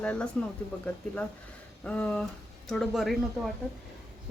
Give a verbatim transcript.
चालायलाच नव्हती बघत. तिला थोडं बरं नव्हतं वाटत.